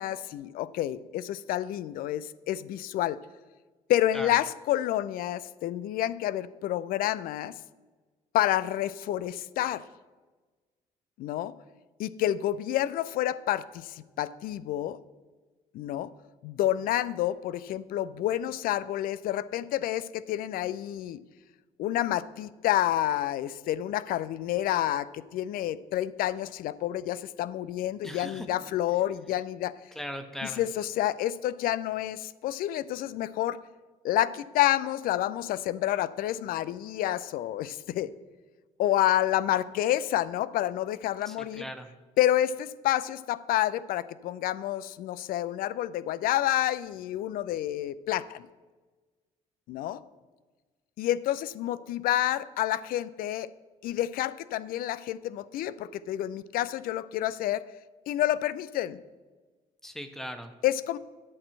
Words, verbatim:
Ah, sí, okey, eso está lindo, es es visual. Pero en Claro. las colonias tendrían que haber programas para reforestar, ¿no? Y que el gobierno fuera participativo, ¿no? Donando, por ejemplo, buenos árboles. De repente ves que tienen ahí una matita, este, en una jardinera que tiene treinta años y la pobre ya se está muriendo y ya ni da flor y ya ni da Claro, claro. dices: "O sea, esto ya no es posible". Entonces, mejor la quitamos, la vamos a sembrar a Tres Marías o, este, o a la Marquesa, ¿no? Para no dejarla Sí, morir. claro. Pero este espacio está padre para que pongamos, no sé, un árbol de guayaba y uno de plátano, ¿no? Y entonces motivar a la gente y dejar que también la gente motive, porque te digo, en mi caso yo lo quiero hacer y no lo permiten. Sí, claro. Es com